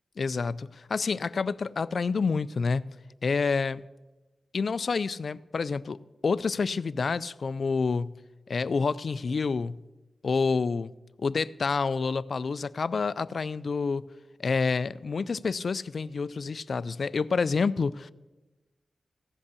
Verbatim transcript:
Exato. Assim, acaba atra atraindo muito, né. Eh, e não só isso, né, por exemplo, outras festividades como, eh, o Rock in Rio ou o The Town, o Lollapalooza, acaba atraindo, eh, muitas pessoas que vêm de outros estados, né. Eu, por exemplo